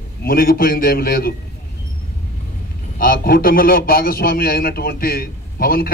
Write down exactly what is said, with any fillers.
మునిగిపోయిందేమి లేదు. ఆ కూటమిలో భాగస్వామి అయినటువంటి పవన్